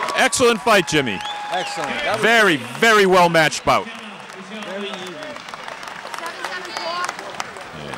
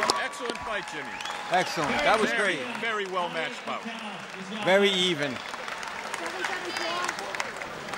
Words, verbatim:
Excellent fight, Jimmy. Excellent. Very, great. very well matched bout. Very even.